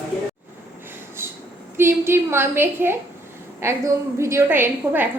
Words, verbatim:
Cream team মেখে একদম ভিডিওটা এন্ড করবো। এখন